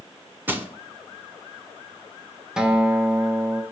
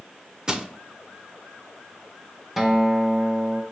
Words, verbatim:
(no speech)